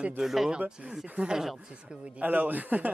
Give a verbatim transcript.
de l'Aube. C'est très gentil ce que vous dites. Alors,